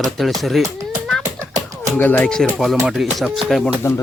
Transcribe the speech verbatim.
ಅಂತೇಳಿ ಸರಿ ಹಂಗೆ ಲೈಕ್ ಶೇರ್ ಫಾಲೋ ಮಾಡಿರಿ, ಸಬ್ಸ್ಕ್ರೈಬ್ ಮಾಡೋದನ್ನ